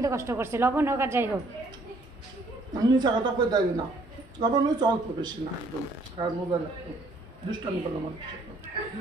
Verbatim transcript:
কষ্ট করছে লবণ হোক আর যাই হোক আমি চাকাটা করে দেয় না লবণ হচ্ছে অল্প বেশি না একদম আর মোবাইল দুষ্টামি করলাম